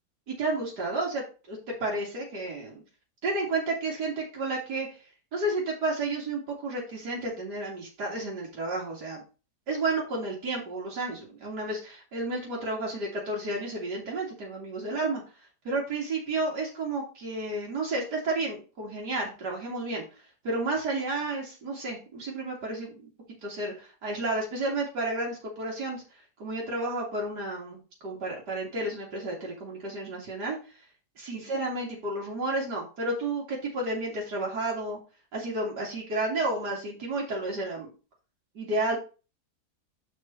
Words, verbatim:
¿Y te han gustado? O sea, ¿te parece que... Ten en cuenta que es gente con la que, no sé si te pasa, yo soy un poco reticente a tener amistades en el trabajo, o sea, es bueno con el tiempo, con los años. Una vez, en mi último trabajo así de catorce años, evidentemente tengo amigos del alma, pero al principio es como que, no sé, está, está bien, congeniar, trabajemos bien, pero más allá es, no sé, siempre me parece un poquito ser aislada, especialmente para grandes corporaciones. Como yo trabajo para una, como para, para Entel, es una empresa de telecomunicaciones nacional, sinceramente, y por los rumores, no. Pero tú, ¿qué tipo de ambiente has trabajado? ¿Ha sido así grande o más íntimo y tal vez era ideal?